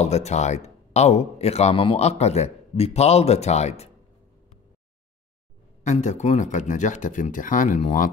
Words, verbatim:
the tide أو إقامة مؤقتة ببال the tide. أن تكون قد نجحت في امتحان المواطنة